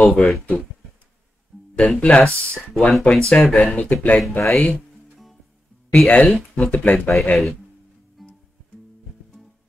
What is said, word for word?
over two. Then plus one point seven multiplied by P L multiplied by L.